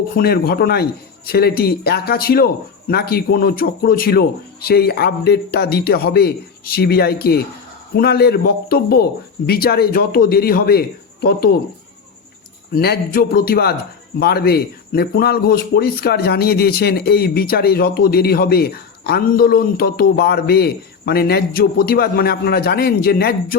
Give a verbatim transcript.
খুনের ঘটনায় ছেলেটি একা ছিল নাকি কোনো চক্র ছিল, সেই আপডেটটা দিতে হবে সিবিআইকে। কুণালের বক্তব্য, বিচারে যত দেরি হবে তত ন্যায্য প্রতিবাদ বাড়বে। কুণাল ঘোষ পরিষ্কার জানিয়ে দিয়েছেন, এই বিচারে যত দেরি হবে আন্দোলন তত বাড়বে। মানে ন্যায্য প্রতিবাদ, মানে আপনারা জানেন যে ন্যায্য